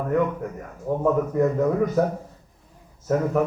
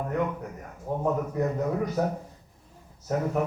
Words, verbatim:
yok dedi yani. Olmadık bir yerde ölürsen seni tanı